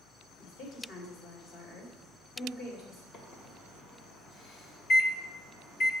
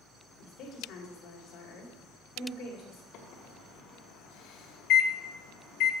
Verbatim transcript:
is fifty times as large as our Earth, and of greater